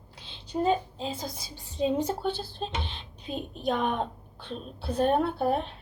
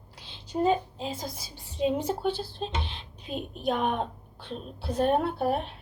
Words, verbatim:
Şimdi e, sosislerimizi koyacağız ve ya kızarana kadar